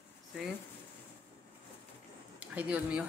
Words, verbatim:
¿sí? Ay, Dios mío,